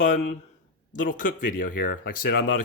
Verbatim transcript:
fun little cook video here. Like I said, I'm not a